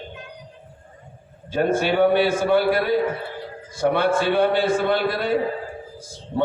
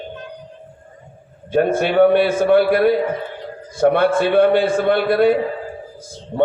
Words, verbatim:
जन सेवा में इस्तेमाल करें, समाज सेवा में इस्तेमाल करें।